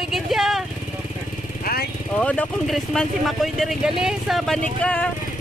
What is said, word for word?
Ay. Oh, daw congressman si Makoy diri gali sa Banika.